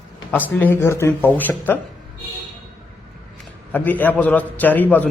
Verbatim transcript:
असलेले हे घर तुम्ही पाहू शकता. अगदी या बाजूला चारही बाजू